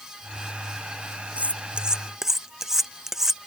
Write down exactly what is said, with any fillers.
(no speech)